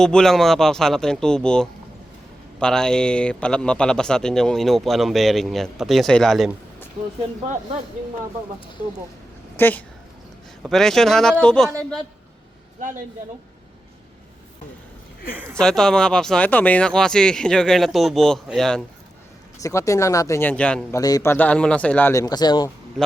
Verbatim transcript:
Tubo lang mga paps, hanap tayong tubo para eh, pala, mapalabas natin yung inuupuan ng bearing yan. Pati yung sa ilalim. Susan ba? Brad, yung mababa ba? Tubo. Okay. Operation hanap tubo. Lalim, Brad. Lalim dyan, no? So ito mga paps na ito, may nakuha si Jogger na tubo. Ayan. Sikwatin lang natin yan dyan. Bali, padaan mo lang sa ilalim kasi ang